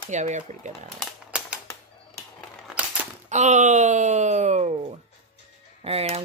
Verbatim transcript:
Yeah, we are pretty good at it. Oh! Alright, I'm